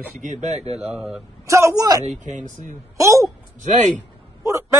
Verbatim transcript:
She get back that uh. Tell her what? Jay came to see you. Who? Jay. Who the man?